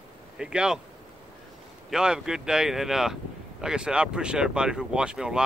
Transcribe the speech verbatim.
Here you go. Y'all have a good day, and uh, like I said, I appreciate everybody who watched me on live.